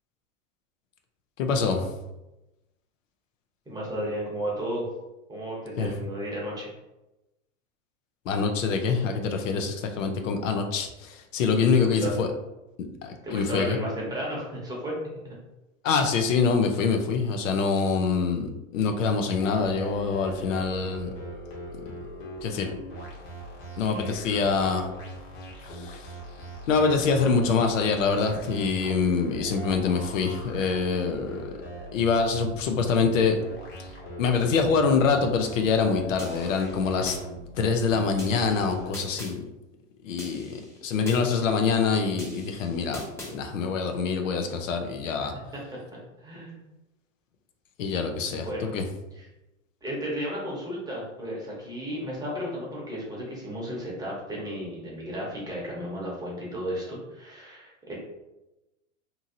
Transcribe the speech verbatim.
¿Qué pasó? ¿Qué más, Adrián? ¿Cómo va todo? ¿Cómo te terminó Eh, de ir anoche? ¿Anoche de qué? ¿A qué te refieres exactamente con anoche? Sí, lo que único que ¿Te hice fue... fuiste te ¿Y me fuiste a fui a dormir qué? más temprano? ¿Eso fue? Ah, sí, sí, no, me fui, me fui. O sea, no, no quedamos en nada. Yo al final... Quiero decir, no me apetecía... No me apetecía hacer mucho más ayer, la verdad, y, y simplemente me fui. Eh, iba su- supuestamente... Me apetecía jugar un rato, pero es que ya era muy tarde, eran como las tres de la mañana o cosas así. Y se me dieron las tres de la mañana y, y dije, mira, nah, me voy a dormir, voy a descansar y ya, y ya lo que sea. ¿Tú Bueno, qué? eh, te tenía una consulta. Pues aquí me estaba preguntando porque después de que hicimos el setup de mi, de mi gráfica y cambiamos la fuente y todo esto,